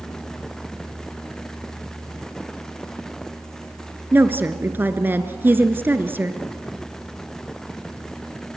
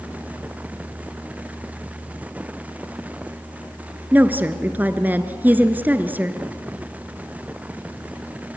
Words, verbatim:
"No, sir," replied the man. "He is in the study, sir."